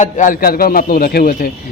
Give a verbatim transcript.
आज कार्यक्रम आप लोग रखे हुए थे,